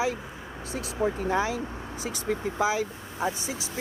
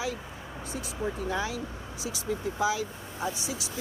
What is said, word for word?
six forty-nine, six fifty-five at six fifty.